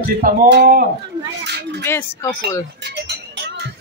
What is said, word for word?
Cita mo. Best couple.